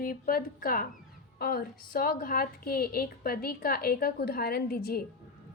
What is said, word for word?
द्विपद का और सौ घात के एक पदी का एकक उदाहरण दीजिए।